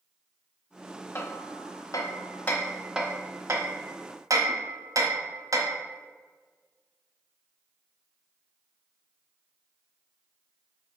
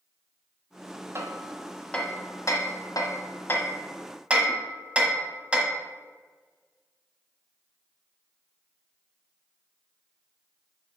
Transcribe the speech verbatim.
(no speech)